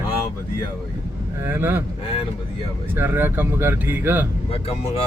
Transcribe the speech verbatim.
ਹਾਂ ਵਧੀਆ ਬਾਈ ਐਨ ਐਨ ਵਧੀਆ ਬਾਈ। ਚੱਲ ਰਿਹਾ ਕੰਮ ਕਰ ਠੀਕ ਆ? ਮੈਂ ਕੰਮ